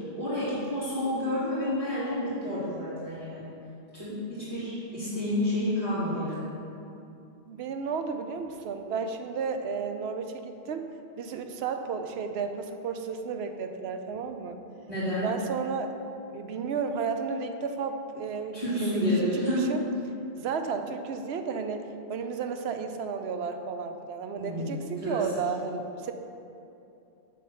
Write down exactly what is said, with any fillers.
Oraya gittim, o salonu gördüm ve benim hayallerim bitti orada zaten yani. Bütün hiçbir isteğim, şeyim kalmadı yani. Benim ne oldu biliyor musun? Ben şimdi e, Norveç'e gittim. Bizi üç saat po- şeyde pasaport sırasında beklettiler, tamam mı? Ben Neden? sonra e, bilmiyorum, hayatımda da ilk defa e, şeyde Türksün diye yurt dışına mi? çıkmışım. Zaten Türküz diye de hani önümüze mesela insan alıyorlar falan filan. Ama ne Hmm, diyeceksin ki orada? biraz. Hani